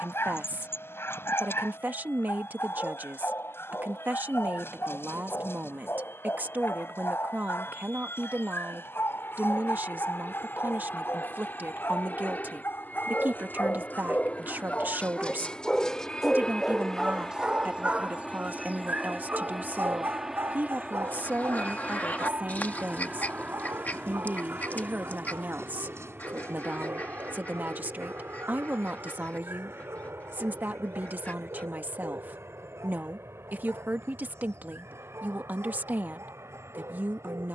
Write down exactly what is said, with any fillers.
confess. But a confession made to the judges, a confession made at the last moment, extorted when the crime cannot be denied, diminishes not the punishment inflicted on the guilty. The keeper turned his back and shrugged his shoulders. He did not even laugh at what would have caused anyone else to do so. He had heard so many other the same things. Indeed, he heard nothing else. "Madame," said the magistrate, "I will not dishonor you, since that would be dishonor to myself. No, if you have heard me distinctly, you will understand that you are not